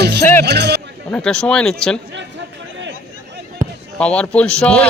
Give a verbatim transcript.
অনেকটা সময় নিচ্ছেন। Powerful shot,